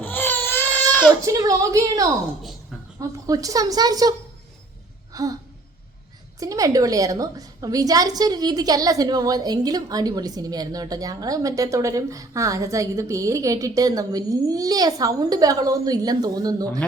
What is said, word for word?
കൊച്ചിന് വ്ളോഗ് ചെയ്യണോ? അപ്പൊ കൊച്ചു സംസാരിച്ചോ? സിനിമ അടിപൊളിയായിരുന്നു. വിചാരിച്ചൊരു രീതിക്കല്ല സിനിമ പോയത്, എങ്കിലും അടിപൊളി സിനിമയായിരുന്നു കേട്ടോ. ഞങ്ങൾ മറ്റേ തുടരും ആ ചാച്ചാ ഇത് പേര് കേട്ടിട്ട് വലിയ സൗണ്ട് ബഹളമൊന്നും ഇല്ലെന്ന് തോന്നുന്നു.